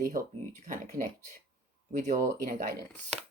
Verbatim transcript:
they help you to kind of connect with your inner guidance.